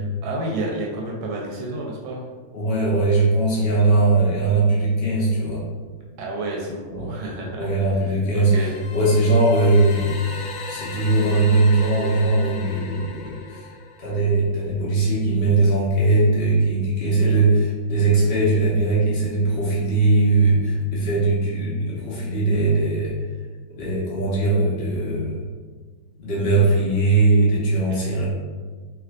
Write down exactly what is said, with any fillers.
Ah oui, il y a, il y a quand même pas mal de saisons, n'est-ce pas? Ouais, ouais, je pense qu'il y en a, il y en a plus de quinze, tu vois. Ah ouais, c'est beaucoup. Ouais, il y en a plus de quinze. Ok. Ouais, c'est genre, euh, c'est toujours dans le même genre, genre, euh, t'as des, t'as des policiers qui mènent des enquêtes, euh, qui, qui, qui essaient de, des experts du F B I qui essaient de profiler, euh, de faire du, du, de profiler des, des, des, comment dire, de, des meurtriers et des tueurs en série.